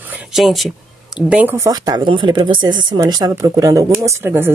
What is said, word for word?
Gente, bem confortável. Como eu falei pra vocês, essa semana eu estava procurando algumas fragrâncias